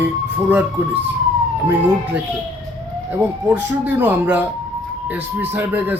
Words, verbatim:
forward করেছি আমি note রেখে, এবং পরশু দিনও আমরা এসপি সাহেবের কাছে